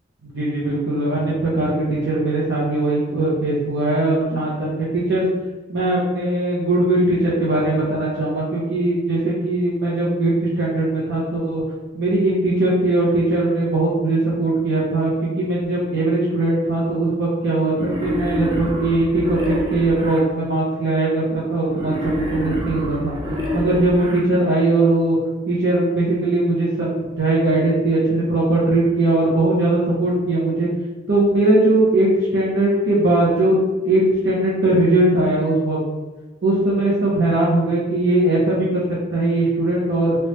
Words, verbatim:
जी जी बिल्कुल, अन्य प्रकार के टीचर मेरे साथ भी वही फेस हुआ है। और जहाँ तक है टीचर्स, मैं अपने गुडविल टीचर के बारे में बताना चाहूँगा, क्योंकि जैसे कि मैं जब एट्थ स्टैंडर्ड में था तो मेरी एक टीचर थी, और टीचर ने बहुत मुझे सपोर्ट किया था, क्योंकि मैं जब एवरेज स्टूडेंट था तो उस वक्त क्या हुआ था कि मैं लगभग एट्टी परसेंट के अप्रॉक्स में मार्क्स ले आया करता था, उतना अच्छा परफॉर्मेंस नहीं होता था। मगर जब वो टीचर आई और वो टीचर बेसिकली मुझे समझाए, गाइडेंस दी, अच्छे से प्रॉपर ट्रीट किया और बहुत ज़्यादा सपोर्ट किया मुझे, तो मेरा जो एट्थ स्टैंडर्ड के बाद जो एट्थ स्टैंडर्ड का रिजल्ट आया उस वक्त, उस समय सब हैरान हो गए कि ये ऐसा भी कर सकता है ये स्टूडेंट। और